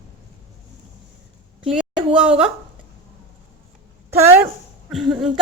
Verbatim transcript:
Clear हुआ होगा। Third